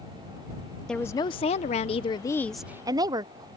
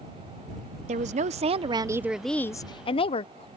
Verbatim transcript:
There was no sand around either of these, and they were